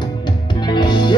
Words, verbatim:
(no speech)